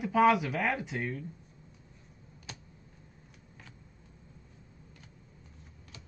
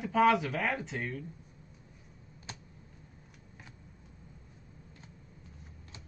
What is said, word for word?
The positive attitude.